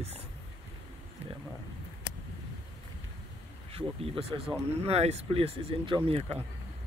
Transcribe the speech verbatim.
Yeah, man. Show people say some nice places in Jamaica.